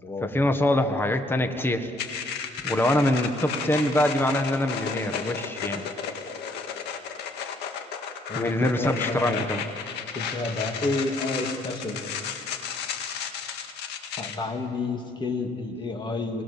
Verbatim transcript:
ففي مصالح وحاجات تانية كتير، ولو انا من التوب عشرة بقى دي معناها ان انا مليونير وش يعني مليونير بسبب اشتراك كمان. عندي سكيل ال إيه آي